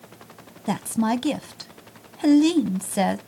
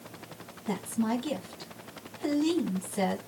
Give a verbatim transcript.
That's my gift. Helene said